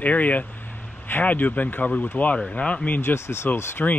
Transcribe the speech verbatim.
area had to have been covered with water. And I don't mean just this little stream.